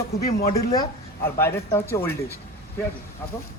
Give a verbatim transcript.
খুবই মডেলার আর বাইরেরটা হচ্ছে ওল্ডেস্ট। ঠিক আছে, আসো।